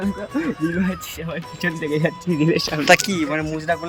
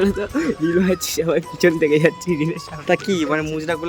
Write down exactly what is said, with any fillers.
নীল হচ্ছে সবাই পিছন থেকে যাচ্ছে নীলের সামনে। তা কি মানে মুজরাগুলো